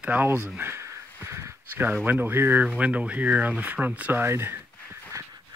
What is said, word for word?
thousand. It's got a window here, window here on the front side.